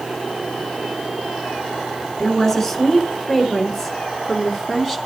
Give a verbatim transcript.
There was a sweet fragrance from the fresh